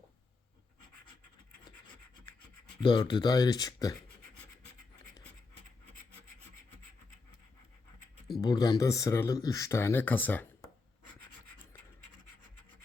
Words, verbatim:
Dördü de ayrı çıktı. Buradan da sıralı üç tane kasa.